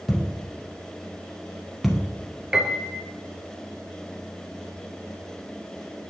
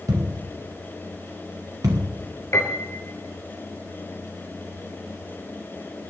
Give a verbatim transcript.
(no speech)